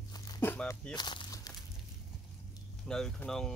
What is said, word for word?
มาเพียบในขนม